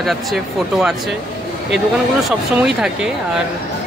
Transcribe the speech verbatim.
যাচ্ছে, ফটো আছে। এই দোকানগুলো সবসময়ই থাকে। আর